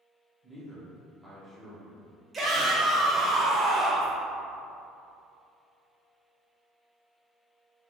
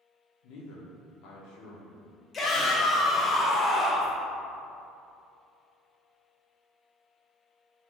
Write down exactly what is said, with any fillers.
Neither, I assure you.